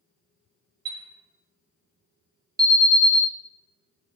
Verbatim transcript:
(no speech)